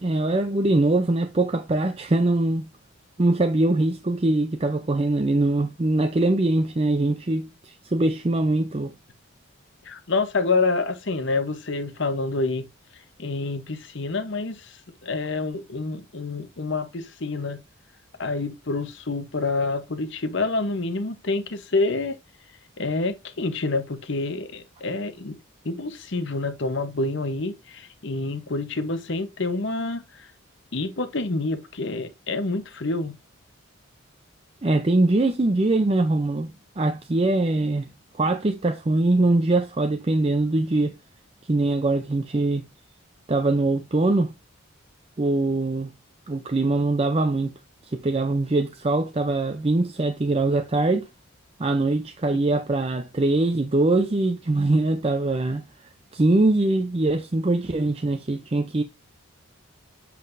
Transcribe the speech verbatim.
É, eu era guri novo, né? Pouca prática, não, não sabia o risco que, que tava correndo ali no, naquele ambiente, né? A gente subestima muito. Nossa, agora, assim, né? Você falando aí em piscina, mas é um, um- um- uma piscina aí pro sul, para Curitiba, ela no mínimo tem que ser é, quente, né? Porque é im- impossível, né? Tomar banho aí em Curitiba sem ter uma hipotermia, porque é muito frio. É, tem dias e dias, né, Rômulo? Aqui é quatro estações num dia só, dependendo do dia. Que nem agora que a gente tava no outono, o, o clima mudava muito. Você pegava um dia de sol que tava vinte e sete graus à tarde, à noite caía para treze, doze, de manhã tava quinze e assim por diante, né? Você tinha que